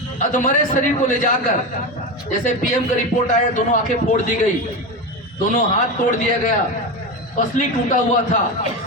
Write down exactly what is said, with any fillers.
अधमरे शरीर को ले जाकर, जैसे पीएम का रिपोर्ट आया, दोनों आंखें फोड़ दी गई, दोनों हाथ तोड़ दिया गया, पसली टूटा हुआ था।